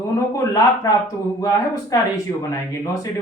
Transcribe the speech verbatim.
दोनों को लाभ प्राप्त हुआ है उसका रेशियो बनाएंगे। नौ से